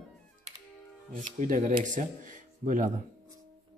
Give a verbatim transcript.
quyidagiga reaksiya bo'ladi.